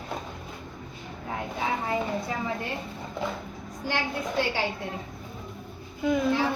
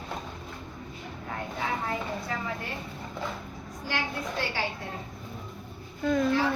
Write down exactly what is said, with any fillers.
काय काय आहे ह्याच्यामध्ये स्नॅक दिसतोय काहीतरी.